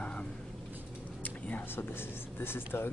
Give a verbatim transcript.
Um, yeah, so this is this is Doug.